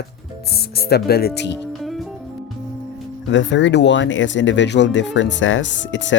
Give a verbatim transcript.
stability. The third one is individual differences. It says